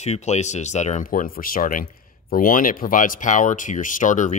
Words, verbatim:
two places that are important for starting. For one, it provides power to your starter